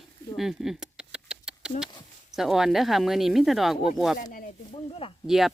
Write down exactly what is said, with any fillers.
อืมอืมสะอ่อนเด้อค่ะมือนี้มิตรดอกอวบๆเหยียบ